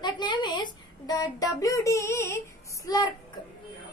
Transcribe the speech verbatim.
That name is the W D E Slurk.